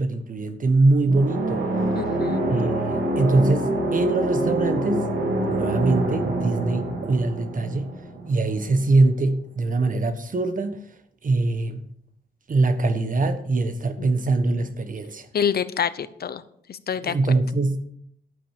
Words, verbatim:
incluyente muy bonito. Ujú. Eh, entonces, en los restaurantes, nuevamente, Disney cuida el detalle y ahí se siente de una manera absurda eh, la calidad y el estar pensando en la experiencia. El detalle, todo. Estoy de acuerdo. Entonces,